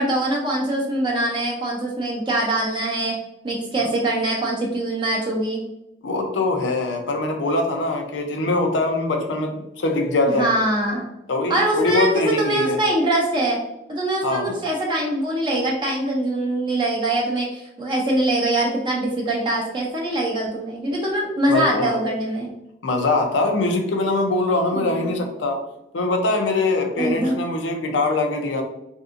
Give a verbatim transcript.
बताओ ना कौन से उसमें बनाना है, कौन से उसमें क्या डालना है, मिक्स कैसे करना है, कौन सी ट्यून मैच होगी। वो तो है, पर मैंने बोला था ना कि जिनमें होता है उनमें बचपन में से दिख जाता है। हाँ। तो वही और थोड़ी उसमें बहुत जैसे ट्रेनिंग तुम्हें दी है। उसका इंटरेस्ट है तो तुम्हें उसमें कुछ हाँ ऐसा टाइम वो नहीं लगेगा, टाइम कंज्यूमिंग नहीं लगेगा, या तुम्हें वो ऐसे नहीं लगेगा यार कितना डिफिकल्ट टास्क है, ऐसा नहीं लगेगा तुम्हें, क्योंकि तुम्हें मजा वही आता है वो तो, करने में। मजा आता है। और म्यूजिक के बिना मैं बोल रहा हूँ ना, मैं रह ही नहीं सकता। तुम्हें पता है मेरे पेरेंट्स ने मुझे गिटार ला के दिया।